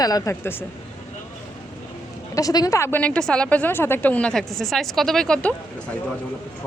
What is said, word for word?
সালোয়ার থাকতেছে, এটার সাথে কিন্তু আফগানি একটা সালোয়ার পায়জামা সাথে একটা উন্না থাকতেছে। সাইজ কত বাই কত?